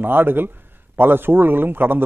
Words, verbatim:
நாடுகள் பல சூழல்களும் கடந்து